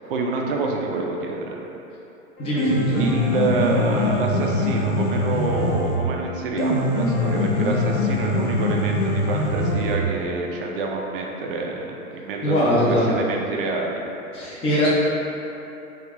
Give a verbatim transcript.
Poi un'altra cosa ti volevo chiedere. Dimmi tutto. Il, l'assassino, come lo, come lo inseriamo nella storia? Perché l'assassino è l'unico elemento di fantasia che ci andiamo a mettere in mezzo a tutti questi Guarda, elementi reali. era